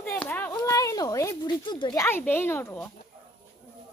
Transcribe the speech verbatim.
দেবা ওলাই নো এই বুড়ি তো ধরে আইবেই নরো